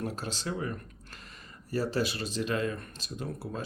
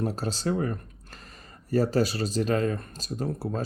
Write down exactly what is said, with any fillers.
Вона красивою. Я теж розділяю цю думку.